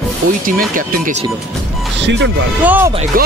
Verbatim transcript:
ওই টিমের ক্যাপ্টেন কে ছিল? শিলটন পাল। ও মাই গড।